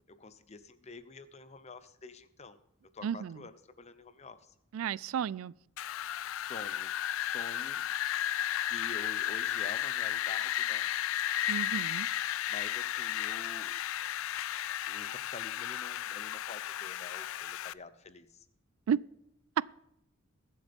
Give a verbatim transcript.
Eu consegui esse emprego e eu tô em home office desde então. Eu tô há quatro Uhum. anos trabalhando em home office. Ai, sonho. Sonho, sonho que ho hoje é uma realidade, né. Uhum. Mas assim, o o capitalismo ele não ele não pode ver, né, o proletariado feliz.